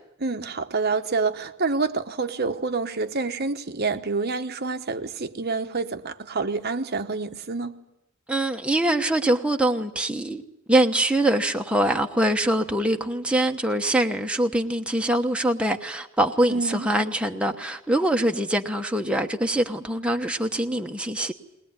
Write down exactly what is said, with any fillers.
嗯，好的，了解了。那如果等候具有互动式的健身体验，比如压力舒缓小游戏，医院会怎么考虑安全和隐私呢？嗯，医院设计互动体验区的时候呀，会设独立空间，就是限人数，并定期消毒设备，保护隐私和嗯，安全的。如果涉及健康数据啊，这个系统通常只收集匿名信息。